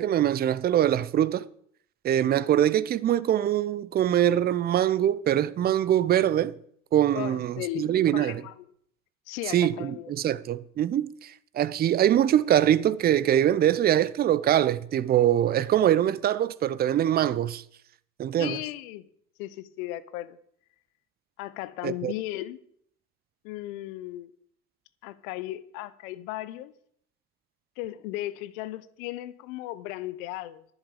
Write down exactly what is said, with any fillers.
Que me mencionaste lo de las frutas, eh, me acordé que aquí es muy común comer mango, pero es mango verde Con, con el, sal y con vinagre. limón. Sí, acá Sí, también. exacto. Ujú. Aquí hay muchos carritos que, que viven de eso y hay hasta locales, tipo, es como ir a un Starbucks, pero te venden mangos, ¿entiendes? Sí, sí, sí, sí, de acuerdo. Acá Eh, también. mm, acá hay, acá hay varios que de hecho ya los tienen como brandeados.